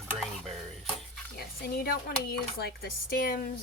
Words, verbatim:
green berries. Yes, and you don't want to use like the stems